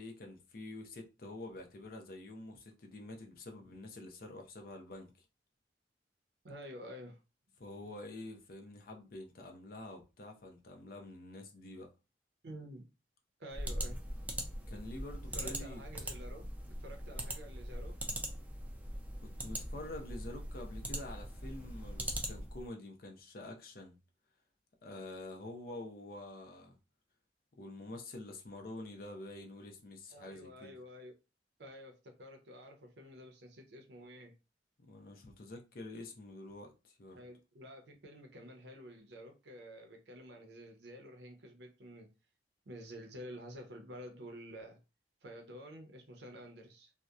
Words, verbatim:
إيه، كان في ست هو بيعتبرها زي أمه، الست دي ماتت بسبب الناس اللي سرقوا حسابها البنكي. ايوه ايوه. فهو ايه فاهمني، حب ينتقم لها وبتاع، فانتقم لها من الناس دي بقى. مم. ايوه ايوه. كان ليه برضو اتفرجت على فريدي. حاجه زي لاروك؟ اتفرجت على حاجه لزاروك؟ كنت متفرج لزاروك قبل كده على فيلم، بس كان كوميدي مكانش اكشن. آه هو و... والممثل الاسمراني ده باين ويل سميث حاجه زي ايوه كده. ايوه ايوه. ايوه افتكرت، اعرف الفيلم ده بس نسيت اسمه ايه. وانا مش متذكر اسمه دلوقتي برضو. أيوة. لا في فيلم كمان حلو لزاروك، آه، بيتكلم عن الزلزال وراح ينقذ بنته من من الزلزال اللي حصل في البلد والفيضان، اسمه سان اندريس.